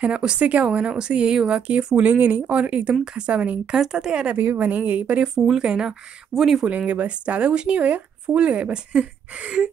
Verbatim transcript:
है ना। उससे क्या होगा ना, उससे यही होगा कि ये फूलेंगे नहीं और एकदम खस्ता बनेंगे। खस्ता तो यार अभी भी बनेंगे ही, पर ये फूल गए ना, वो नहीं फूलेंगे, बस ज़्यादा कुछ नहीं होगा, फूल गए बस